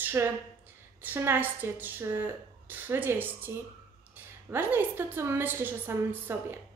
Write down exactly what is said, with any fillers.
trzy, trzynaście, trzy, trzydzieści. Ważne jest to, co myślisz o samym sobie.